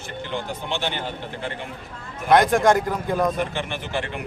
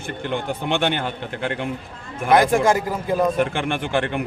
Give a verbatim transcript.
केला होता, समाधानी आहात का? त्या कार्यक्रम कायचा कार्यक्रम केला होता? सरकारनं जो कार्यक्रम